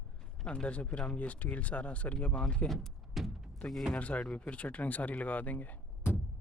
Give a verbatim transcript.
अंदर से फिर हम ये स्टील सारा सरिया बांध के तो ये इनर साइड भी फिर शटरिंग सारी लगा देंगे।